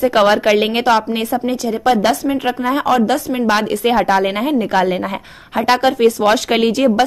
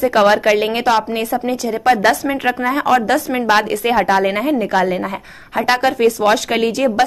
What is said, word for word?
से कवर कर लेंगे। तो आपने इसे अपने चेहरे पर दस मिनट रखना है और दस मिनट बाद इसे हटा लेना है, निकाल लेना है। हटाकर फेस वॉश कर लीजिए। बस